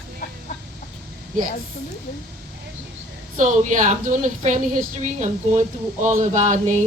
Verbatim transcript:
Yes. Absolutely. So yeah, I'm doing the family history. I'm going through all of our names.